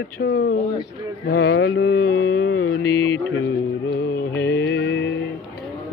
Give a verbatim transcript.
ভালো নিঠুর হে